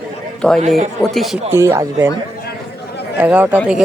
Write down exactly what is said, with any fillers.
তাহলে অতি শীঘ্রই আসবেন। এগারোটা থেকে